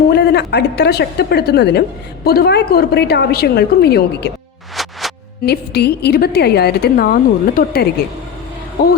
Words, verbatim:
മൂലധന അടിത്തറ ശക്തിപ്പെടുത്തുന്നതിനും പൊതുവായ കോർപ്പറേറ്റ് ആവശ്യങ്ങൾക്കും വിനിയോഗിക്കും. നിഫ്റ്റി ഇരുപത്തി അയ്യായിരത്തി നാനൂറിന് തൊട്ടരികെ.